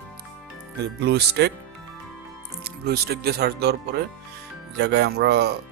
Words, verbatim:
blue stake blue stake দিয়ে search দেওয়ার পরে জায়গায় আমরা